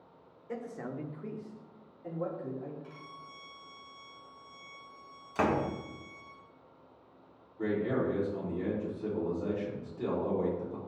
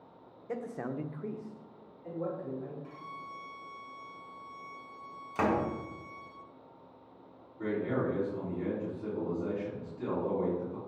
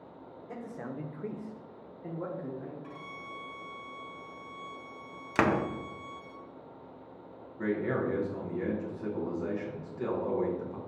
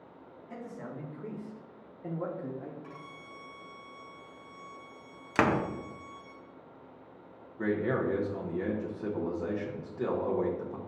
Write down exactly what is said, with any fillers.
Yet the sound increased, and what could I... Great areas on the edge of civilization still await the